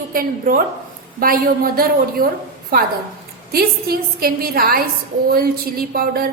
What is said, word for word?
you can brought by your mother or your father. These things can be rice, oil, chili powder,